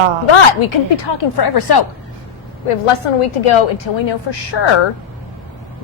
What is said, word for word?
Uh, but we couldn't be talking forever. So we have less than a week to go until we know for sure